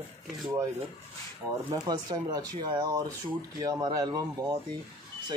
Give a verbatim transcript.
हुआ इधर, और मैं फर्स्ट टाइम रांची आया और शूट किया। हमारा एल्बम बहुत ही